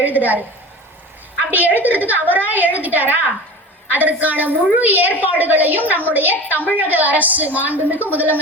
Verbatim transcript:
எழுதுறாரு. அப்படி எழுதுறதுக்கு அவரா எழுதிட்டாரா? அதற்கான முழு ஏற்பாடுகளையும் நம்முடைய தமிழக அரசு மாண்புமிகு முதலமைச்சர்